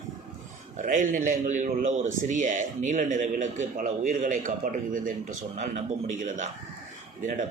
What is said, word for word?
ரயில் நிலையங்களில் உள்ள ஒரு சிறிய நீல நிற விளக்கு பல உயிர்களை காப்பாற்றுகிறது என்று சொன்னால் நம்ப முடிகிறதா? இதனோட